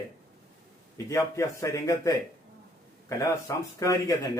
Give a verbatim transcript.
വിദ്യാഭ്യാസ രംഗത്തെ കലാ സാംസ്കാരിക രംഗ